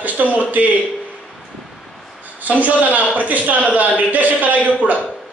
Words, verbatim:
ಕೃಷ್ಣಮೂರ್ತಿ ಸಂಶೋಧನಾ ಪ್ರತಿಷ್ಠಾನದ ನಿರ್ದೇಶಕರಾಗಿಯೂ ಕೂಡ